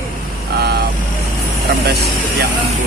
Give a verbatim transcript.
uh, rembes yang